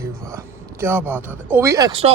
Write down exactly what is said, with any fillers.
ਵਾਹ ਕੀ ਬਾਤ ਹੈ। ਉਹ ਵੀ ਐਕਸਟਰਾ